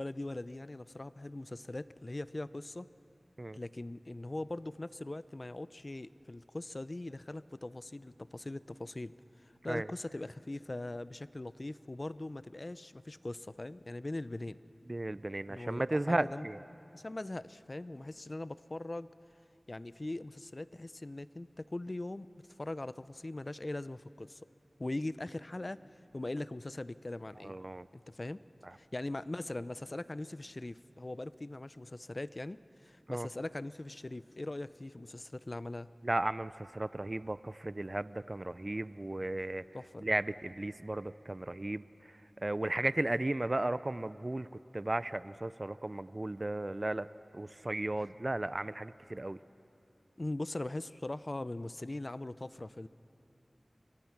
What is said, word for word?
ولا دي ولا دي، يعني انا بصراحه بحب المسلسلات اللي هي فيها قصه، مم. لكن ان هو برضه في نفس الوقت ما يقعدش في القصه دي يدخلك في تفاصيل التفاصيل التفاصيل. لا، ايوه، القصه تبقى خفيفه بشكل لطيف، وبرضه ما تبقاش ما فيش قصه، فاهم؟ يعني بين البنين، بين البنين عشان انه ما يبقى حاجه تزهقش دم يعني. عشان ما ازهقش، فاهم؟ وما احسش ان انا بتفرج. يعني في مسلسلات تحس انك انت كل يوم بتتفرج على تفاصيل ملهاش اي لازمه في القصه، ويجي في اخر حلقه يقوم قايل لك المسلسل بيتكلم عن ايه. اه، انت فاهم؟ صح. يعني مع- مثلا بس اسالك عن يوسف الشريف، هو بقاله كتير ما عملش مسلسلات يعني، بس اه، اسالك عن يوسف الشريف، ايه رايك فيه في المسلسلات اللي عملها؟ لا، عمل مسلسلات رهيبة. كفر دلهاب ده كان رهيب، تحفه ده. ولعبة إبليس برضه كان رهيب. آه، والحاجات القديمة بقى رقم مجهول، كنت بعشق مسلسل رقم مجهول ده. لا لا، والصياد. لا لا، عامل حاجات كتير قوي. أمم، بص انا بحس بصراحه من الممثلين اللي عملوا طفره في